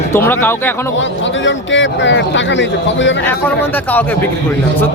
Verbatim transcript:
তোমরা কাউকে এখনো কতজনকে টাকা নিয়েছো? কতজন এখনো পর্যন্ত কাউকে বিক্রি করি না।